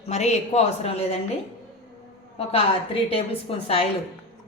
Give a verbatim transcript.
మరీ ఎక్కువ అవసరం లేదండి. ఒక త్రీ టేబుల్ స్పూన్స్ ఆయిల్